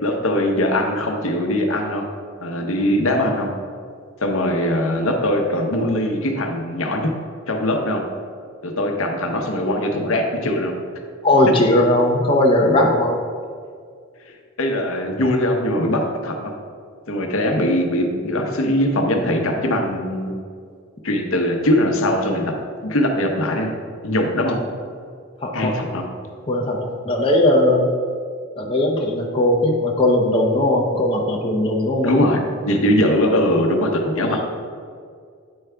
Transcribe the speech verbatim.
Lớp tôi giờ ăn không chịu đi ăn đâu, à, đi đá banh không. Xong rồi uh, lớp tôi còn bully cái thằng nhỏ nhất trong lớp đâu. Rồi tôi cầm thằng nó xong rồi quăng vô thùng rác cái trường đâu. Ôi chịu rồi đâu, không bao giờ bị bắt đâu. Đây là vui thôi không, nhưng mà bị bắt thật không. Xong rồi trẻ bị, bị, bị bác sĩ phòng danh thầy cầm cái băng truyền từ trước ra sau, xong rồi tập, cứ lặp đi lặp lại đấy, nhục đó không? Thật hay thật không? Quên thật, đợt đấy là đợt đấy giám thị là cô biết mà cô lùng đùng đúng không? Cô mặc mặc lùng đùng đúng không? Đúng rồi, nhìn dữ dữ, ừ đúng rồi, tôi cũng nhớ mặt.